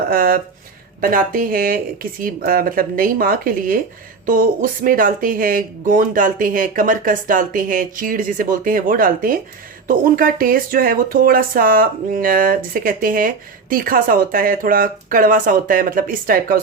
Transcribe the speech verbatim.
बनाते हैं किसी आ, मतलब नई माँ के लिए, तो उसमें डालते हैं गोंद, डालते हैं कमरकस, डालते हैं चीड़ जिसे बोलते हैं वो डालते हैं, तो उनका टेस्ट जो है वो थोड़ा सा जिसे कहते हैं तीखा सा होता है, थोड़ा कड़वा सा होता है, मतलब इस टाइप का